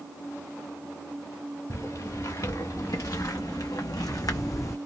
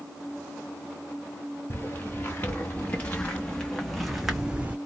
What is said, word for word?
(no speech)